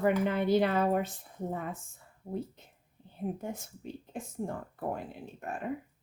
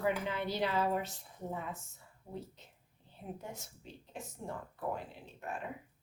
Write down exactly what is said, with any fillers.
for nineteen hours last week, and this week it's not going any better.